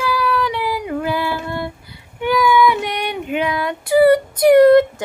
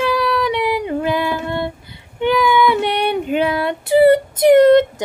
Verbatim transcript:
Run and run, run and run, toot toot.